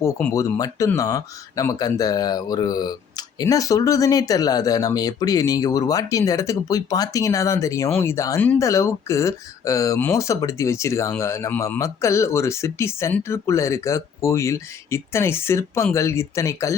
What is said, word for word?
போகும்போது மட்டும்தான் நமக்கு அந்த ஒரு என்ன சொல்கிறதுனே தெரில. அதை நம்ம எப்படி நீங்கள் ஒரு வாட்டி இந்த இடத்துக்கு போய் பார்த்தீங்கன்னா தான் தெரியும். இதை அந்த அளவுக்கு மோசப்படுத்தி வச்சுருக்காங்க. நம்ம மக்கள் ஒரு சிட்டி சென்டருக்குள்ளே இருக்க கோயில், இத்தனை சிற்பங்கள், இத்தனை கல்